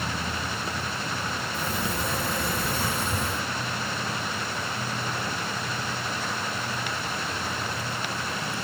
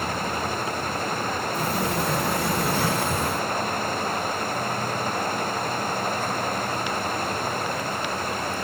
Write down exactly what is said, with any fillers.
(no speech)